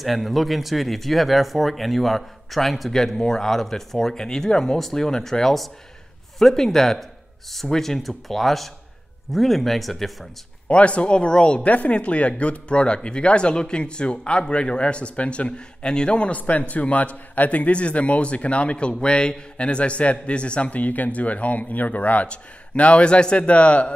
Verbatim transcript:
and look into it. If you have air fork and you are trying to get more out of that fork, and if you are mostly on the trails, flipping that switch into plush really makes a difference. All right, so overall, definitely a good product. If you guys are looking to upgrade your air suspension and you don't want to spend too much, I think this is the most economical way. And as I said, this is something you can do at home in your garage. Now, as I said, the